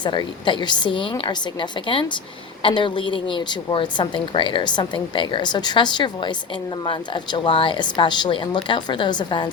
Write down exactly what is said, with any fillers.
that are that you're seeing are significant, and they're leading you towards something greater, something bigger. So trust your voice in the month of July especially, and look out for those events